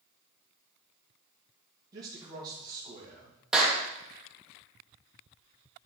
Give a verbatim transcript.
Just across the square.